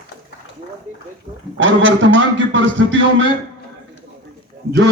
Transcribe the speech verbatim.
और वर्तमान की परिस्थितियों में जो